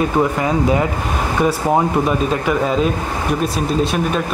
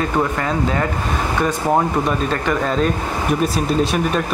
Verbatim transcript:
to a fan that correspond to the detector array, जो कि scintillation detector